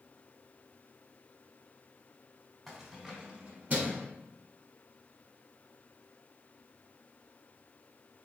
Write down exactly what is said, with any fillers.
(no speech)